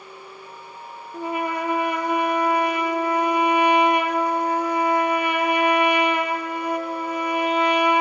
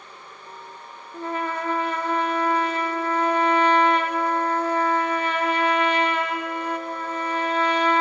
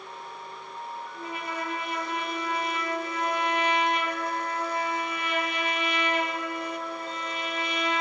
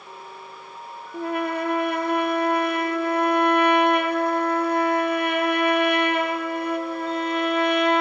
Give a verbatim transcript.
(no speech)